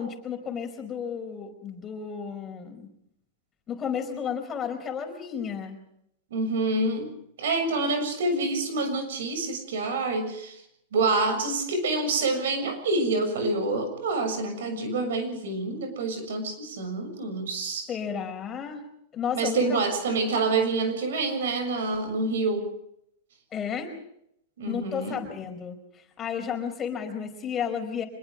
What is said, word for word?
Tipo, no começo do, do... No começo do ano falaram que ela vinha. Uhum. É, então eu lembro de ter visto umas notícias que, ai, boatos que Beyoncé vem aí. Eu falei, opa, será que a diva vai vir depois de tantos anos? Será? Nossa, Mas tem boatos também que ela vai vir ano que vem, né, na, no Rio. É? Não tô Uhum. sabendo. Ah, eu já não sei mais, mas se ela vier